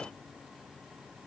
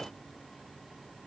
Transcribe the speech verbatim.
(no speech)